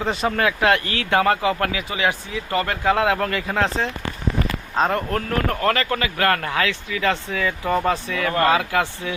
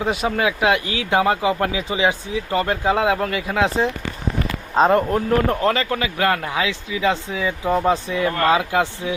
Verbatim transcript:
আপনাদের সামনে একটা ই ধামাকা অফার নিয়ে চলে আসছি। টবের কালার এবং এখানে আছে আরো অন্য অন্য অনেক অনেক ব্র্যান্ড, হাই স্পিড আছে, টব আছে, মার্ক আছে,